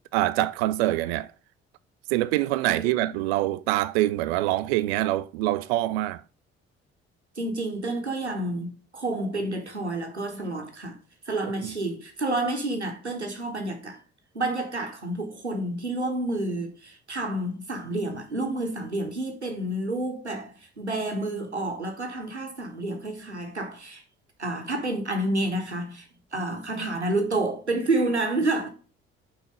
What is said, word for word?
อ่าจัดคอนเสิร์ตกันเนี่ยศิลปินคนไหนที่แบบเราตาตึงแบบว่าร้องเพลงเนี้ยเราเราชอบมากจริงๆเต้นก็ยังคงเป็นเดอะทอยแล้วก็สล็อตค่ะสล็อตแมชชีนสล็อตแมชชีนน่ะเต้นจะชอบบรรยากาศบรรยากาศของทุกคนที่ร่วมมือทำสามเหลี่ยมอะรูปมือสามเหลี่ยมที่เป็นรูปแบบแบมือออกแล้วก็ทำท่าสามเหลี่ยมคล้ายๆกับอ่าถ้าเป็นอนิเมะนะคะอ่าคาถานารูโตะเป็นฟิลนั้นค่ะ